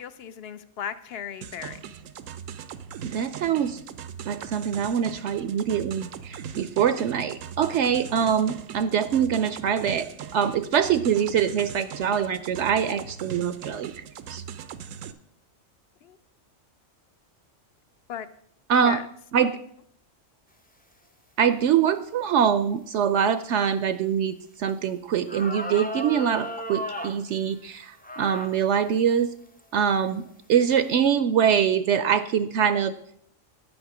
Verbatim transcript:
Seasonings black cherry berry. That sounds like something I want to try immediately before tonight. Okay, um, I'm definitely gonna try that. Um, especially because you said it tastes like Jolly Ranchers. I actually love Jolly Ranchers. But um, yes. I I do work from home, so a lot of times I do need something quick, and you did give me a lot of quick, easy um, meal ideas. Um, is there any way that I can kind of